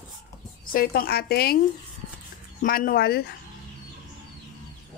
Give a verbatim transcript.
So itong ating manual